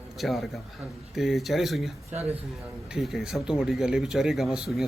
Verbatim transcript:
ਚਾਰ ਗਾਵਾਂ ਤੇ ਚਾਰੇ ਸੂਈਆਂ ਚਾਰੇ ਸੂਈਆਂ ਠੀਕ ਹੈ। ਸਭ ਤੋਂ ਵੱਡੀ ਗੱਲ ਇਹ ਵੀ ਚਾਰੇ ਗਾਵਾਂ ਸੂਈਆਂ